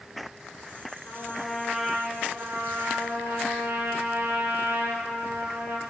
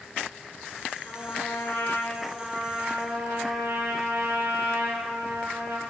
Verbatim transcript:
(no speech)